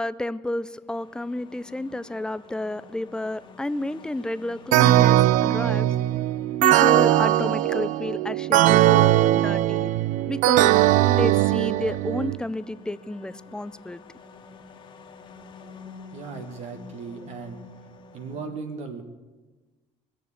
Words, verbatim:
Uh, temples or community centers adopt the river and maintain regular cleanliness drives, people will automatically feel ashamed of dirty because they see their own community taking responsibility. Yeah, exactly. And involving the